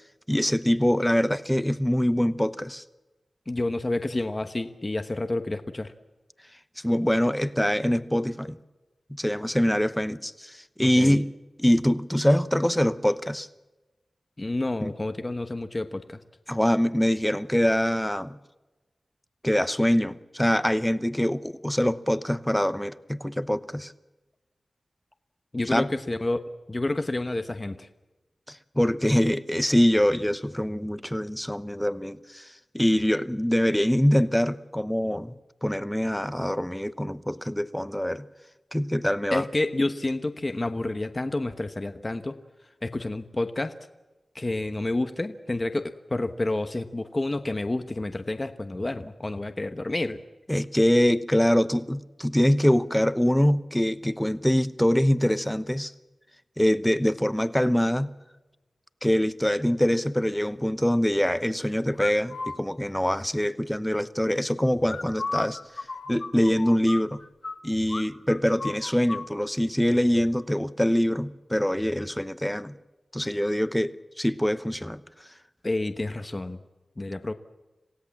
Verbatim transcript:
Y ese tipo, la verdad es que es muy buen podcast. Yo no sabía que se llamaba así y hace rato lo quería escuchar. Es bu- bueno, está en Spotify. Se llama Seminario Fénix. Ok. Y, y tú, tú sabes otra cosa de los podcasts. No, como te digo, no sé mucho de podcast. Ah, joda, me, me dijeron que da, que da sueño. O sea, hay gente que u- usa los podcasts para dormir, escucha podcasts. O Yo creo que sea, sería, yo creo que sería una de esa gente. porque eh, sí, yo, yo sufro mucho de insomnio también. Y yo debería intentar cómo ponerme a, a dormir con un podcast de fondo, a ver qué, qué tal me Es va. que yo siento que me aburriría tanto, me estresaría tanto escuchando un podcast que no me guste. Tendría que, pero, pero si busco uno que me guste y que me entretenga, después no duermo o no voy a querer dormir. Es que, claro, tú, tú tienes que buscar uno que, que cuente historias interesantes eh, de, de forma calmada, que la historia te interese, pero llega un punto donde ya el sueño te pega y como que no vas a seguir escuchando la historia. Eso es como cuando, cuando estás l- leyendo un libro, y, pe- pero tienes sueño, tú lo si- sigues leyendo, te gusta el libro, pero oye, el sueño te gana. Entonces yo digo que sí puede funcionar. Y tienes razón, debería probar.